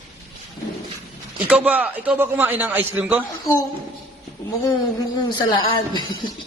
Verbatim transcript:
Ikaw ba, ikaw ba kumain ng ice cream ko? Ako, kung salaan.